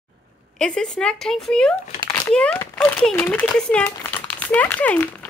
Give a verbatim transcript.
Is it snack time for you? Yeah? Okay, let me get the snack. Snack time.